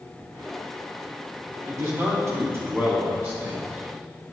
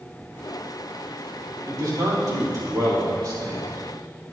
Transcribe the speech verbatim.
It does not do to dwell on these things.